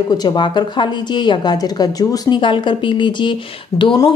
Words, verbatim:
को चबाकर खा लीजिए या गाजर का जूस निकाल कर पी लीजिए। दोनों